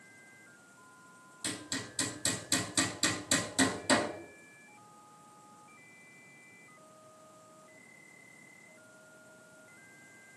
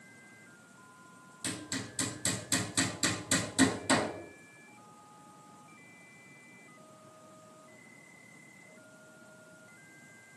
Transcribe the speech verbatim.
(no speech)